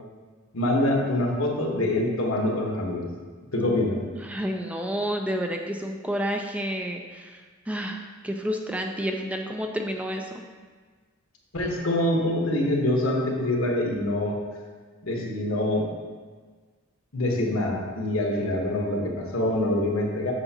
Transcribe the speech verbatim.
Manda una foto de él tomando con los amigos. ¿Tú qué opinas? Ay, no, de verdad que es un coraje. Ah, qué frustrante. Y al final, ¿cómo terminó eso? Pues como, como te dije, yo solamente cogí rabia y no decidí no decir nada. Y al final, bueno, lo que pasó, no lo iba a entregar.